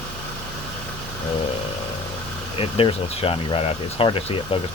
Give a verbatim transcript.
Uh, it, there's a shiny right out there. It's hard to see it focused